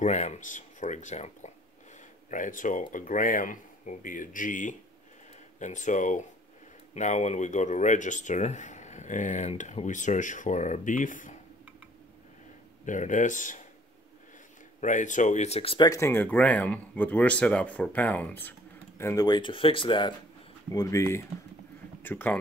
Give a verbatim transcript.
grams, for example, right? So a gram will be a G, and so now when we go to register and we search for our beef, there it is, right? So it's expecting a gram, but we're set up for pounds, and the way to fix that would be to count